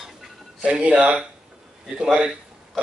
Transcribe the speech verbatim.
संगीन आग ये तुम्हारे